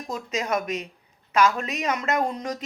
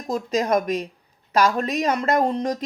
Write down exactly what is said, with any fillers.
করতে হবে, তাহলেই আমরা উন্নতি